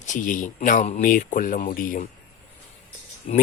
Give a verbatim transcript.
முயற்சியை நாம் மேற்கொள்ள முடியும்.